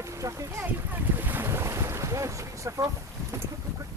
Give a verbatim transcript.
Jacket? Yeah, you can. Yeah, just get your stuff off. Quick, quick, quick.